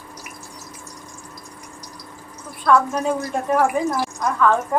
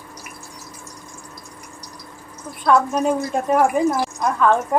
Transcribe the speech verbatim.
খুব সাবধানে উল্টাতে হবে না, আর হালকা